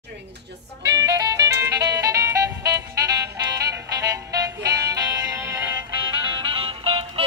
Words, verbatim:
Is just small. Yeah.